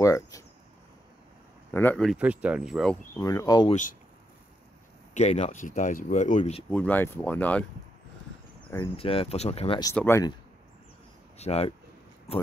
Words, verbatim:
worked. And that really pissed down as well. I mean, I was getting up to the days at work, always would rain from what I know, and uh, by the time I come out, it stopped raining. So